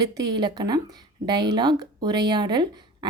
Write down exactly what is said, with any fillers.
எழுத்து இலக்கணம், டயலாக், உரையாடல்,